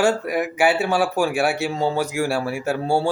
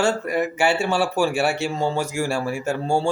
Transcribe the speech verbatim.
परत गायत्री मला फोन केला की मोमोज घेऊन या म्हणे. तर मोमोज